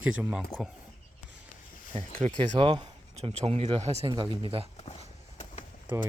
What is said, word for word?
게 좀 많고, 네, 그렇게 해서 좀 정리를 할 생각입니다. 또